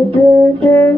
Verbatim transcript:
(no speech)